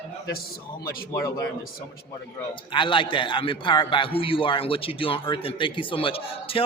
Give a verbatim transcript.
there's so much more to learn. There's so much more to grow. I like that. I'm empowered by who you are and what you do on earth, and thank you so much. Tell